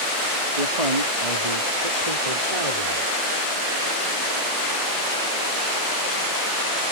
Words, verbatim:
for fun as the potential child.